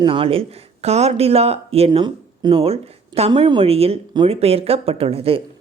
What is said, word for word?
நாளில் கார்டிலா என்னும் நூல் தமிழ் மொழியில் மொழிபெயர்க்கப்பட்டுள்ளது.